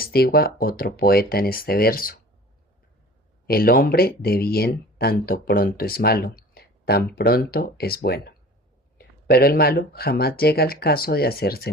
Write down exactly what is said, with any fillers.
atestigua otro poeta en este verso. El hombre de bien tanto pronto es malo, tan pronto es bueno. Pero el malo jamás llega al caso de hacerse